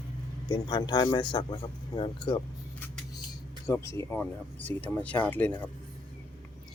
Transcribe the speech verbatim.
เป็นพันท้ายไม้สักนะครับงานเคลือบเคลือบสีอ่อนนะครับสีธรรมชาติเลยนะครับ